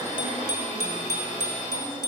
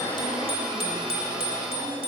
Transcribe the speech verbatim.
(no speech)